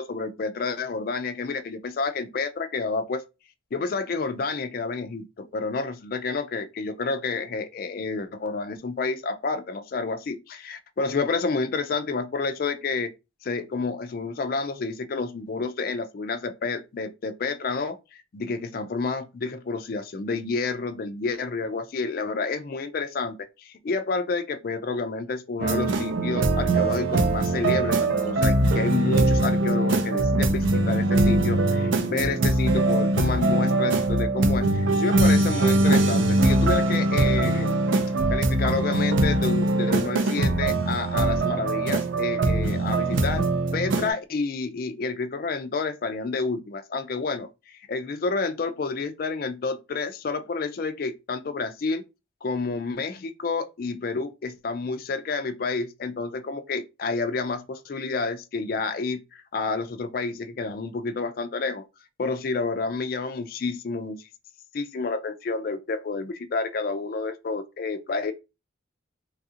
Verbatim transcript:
sobre el Petra de Jordania, que mira, que yo pensaba que el Petra quedaba pues, yo pensaba que Jordania quedaba en Egipto, pero no, resulta que no, que, que yo creo que eh, eh, Jordania es un país aparte, no sé, algo así. Pero sí me parece muy interesante y más por el hecho de que, se, como estuvimos hablando, se dice que los muros de, en las ruinas de, Pe, de, de Petra, ¿no? De que, que están formados de que por oxidación de hierro, del hierro y algo así. La verdad es muy interesante. Y aparte de que Petra obviamente es uno de los sitios arqueológicos más célebres, o sea, que hay muchos arqueólogos que necesitan visitar este sitio, ver este sitio, poder tomar muestras de, de cómo es. Sí me parece muy interesante. Si yo tuviera que eh, calificar obviamente de, de uno al siete a, a las maravillas eh, eh, a visitar, Petra y, y, y el Cristo Redentor estarían de últimas, aunque bueno, el Cristo Redentor podría estar en el top tres solo por el hecho de que tanto Brasil como México y Perú están muy cerca de mi país, entonces como que ahí habría más posibilidades que ya ir a los otros países que quedan un poquito bastante lejos. Pero sí, la verdad me llama muchísimo, muchísimo la atención de, de poder visitar cada uno de estos eh, países